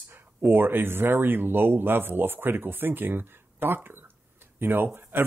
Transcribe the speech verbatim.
or a very low level of critical thinking doctor. You know,